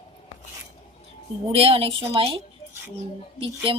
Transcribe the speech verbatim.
গুড়ে অনেক সময় পিঁপড়ে